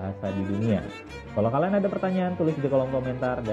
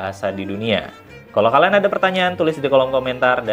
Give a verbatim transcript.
bahasa di dunia. Kalau kalian ada pertanyaan, tulis di kolom komentar.